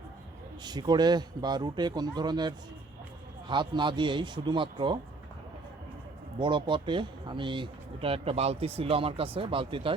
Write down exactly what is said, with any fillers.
শিকড়ে বা রুটে কোনো ধরনের হাত না দিয়েই শুধুমাত্র বড় পটে আমি, এটা একটা বালতি ছিল আমার কাছে, বালতিটাই